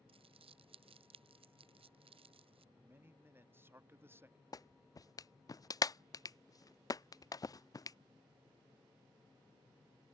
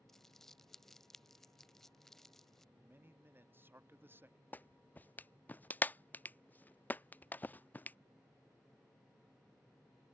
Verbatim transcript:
Many minutes after the second.